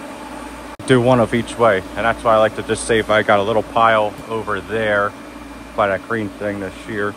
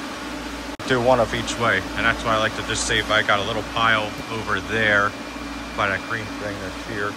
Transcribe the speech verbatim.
do one of each way, and that's why I like to just save. I got a little pile over there by that green thing this year.